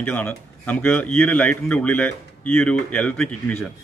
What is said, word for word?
നമുക്ക് ഈ ഒരു ലൈറ്ററിന്റെ ഉള്ളിലെ ഈ ഒരു ഇലക്ട്രിക് ഇഗ്നിഷൻ